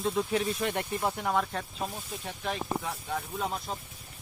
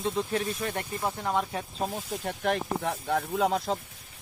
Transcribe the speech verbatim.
কিন্তু দুঃখের বিষয় দেখতেই পাচ্ছেন আমার ক্ষেত সমস্ত ক্ষেতটা একটু গাছগুলো আমার সব